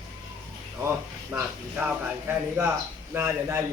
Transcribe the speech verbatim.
อ๋อมากินข้าวกันแค่นี้ก็น่าจะได้